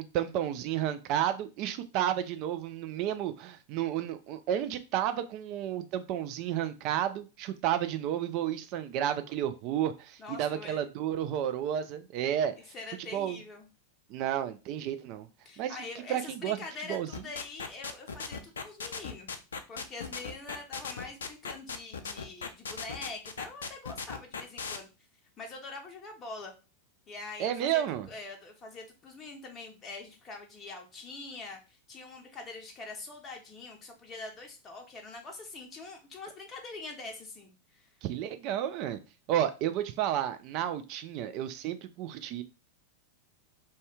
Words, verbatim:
tampãozinho arrancado e chutava de novo no mesmo, no, no, onde estava com o tampãozinho arrancado, chutava de novo e sangrava aquele horror. Nossa, e dava velho. aquela dor horrorosa. É, isso era futebol... terrível. Não, não tem jeito não. Mas aí, que, pra quem gosta de futebol... Essas brincadeiras tudo aí, eu, eu fazia tudo com os meninos. Porque as meninas estavam mais brincando de, de, de boneca e tal. Eu até gostava de vez em quando. Mas eu adorava jogar bola. E aí é eu mesmo? Fazia, eu fazia tudo com os meninos também. A gente ficava de altinha. Tinha uma brincadeira de que era soldadinho, que só podia dar dois toques. Era um negócio assim. Tinha, um, tinha umas brincadeirinhas dessas assim. Que legal, velho. Ó, eu vou te falar. Na altinha, eu sempre curti.